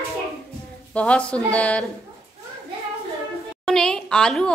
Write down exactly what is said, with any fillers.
बहुत सुंदर। ने आलू